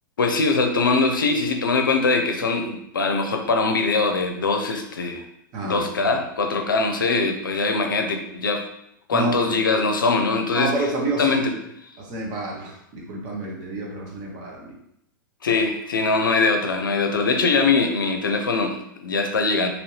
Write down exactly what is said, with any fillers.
Pues sí, o sea, tomando, sí, sí, sí, tomando en cuenta de que son a lo mejor para un video de dos, este, dos Ajá. K, cuatro K, no sé, pues ya imagínate ya cuántos No, gigas no son, ¿no? no, Entonces, por eso, amigos, justamente, haceme pagar. Disculpame que te diga, pero haceme pagar, amigo. sí, sí, no, no hay de otra, no hay de otra. De hecho, ya mi, mi teléfono ya está llegando.